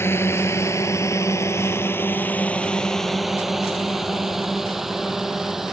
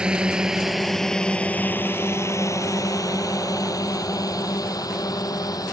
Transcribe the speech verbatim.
(no speech)